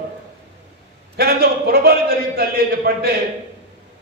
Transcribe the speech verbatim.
కానీ ఒక పొరపాటు జరిగింది తల్లి అని చెప్పంటే